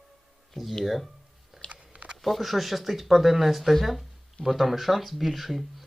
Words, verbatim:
Є. Поки що щастить паде на ес те ге, бо там і шанс більший.